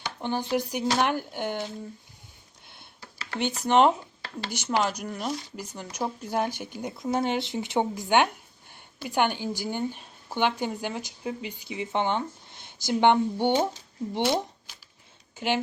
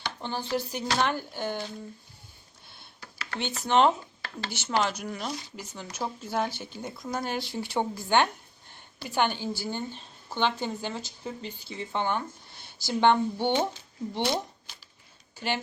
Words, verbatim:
Ondan sonra Signal e, Vitnov diş macununu biz bunu çok güzel şekilde kullanıyoruz. Çünkü çok güzel. Bir tane İnci'nin kulak temizleme çöpü, bisküvi falan. Şimdi ben bu, bu krem